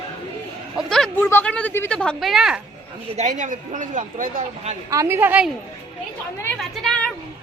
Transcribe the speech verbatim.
ও তোর বুড়বকের মতো দিবি তো ভাগবে না। আমি তো যাইনি, আমি তো পিছনে ছিলাম, তোরাই তো ভাগ। আমি ভাগাইনি। এই চন্দনের বাচ্চাটা আর